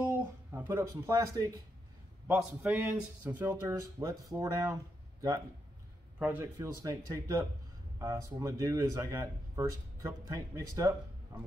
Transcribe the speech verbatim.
I put up some plastic, bought some fans, some filters, wet the floor down, got Project Field Snake taped up. Uh, so what I'm gonna do is I got first cup of paint mixed up.